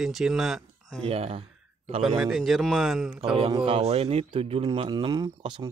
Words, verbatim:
in Cina. Iya. Bukan made in Jerman. Kalau yang K W ini tujuh lima enam nol